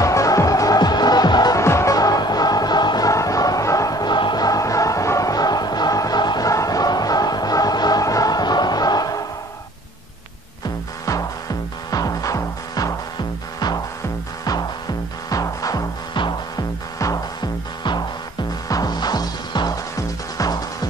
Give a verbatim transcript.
(no speech)